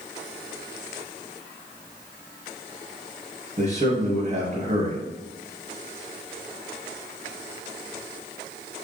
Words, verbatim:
They certainly would have to hurry.